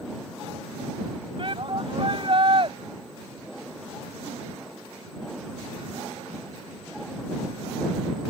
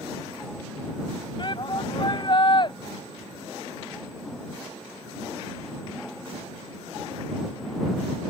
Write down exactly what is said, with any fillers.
(no speech)